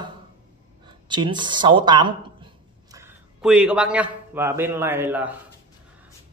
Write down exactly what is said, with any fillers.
chín sáu tám Q các bác nhá. Và bên này là